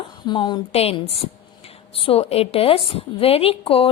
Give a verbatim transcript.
mountains. So it is very cold